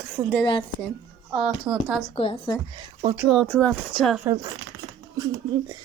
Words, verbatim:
kısım delersin. Altına tas koyarsın. Otur otur atacaksın.